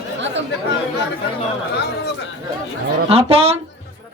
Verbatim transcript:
आपण